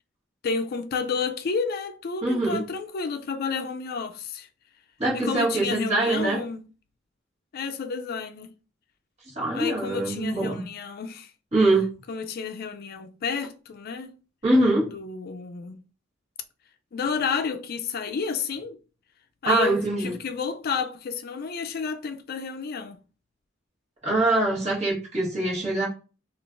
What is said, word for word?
Tenho o computador aqui, né? Tudo, então é Uhum. tranquilo trabalhar home office. É E porque você como é eu o quê? Você tinha é designer, né? reunião, é, sou designer. Aí como eu Designer, tinha bom. reunião, Hum. como eu tinha reunião perto, né? Uhum. Do, do horário que saía, assim, aí Ah, eu tive entendi. que voltar, porque senão não ia chegar a tempo da reunião. Ah, saquei, porque você ia chegar.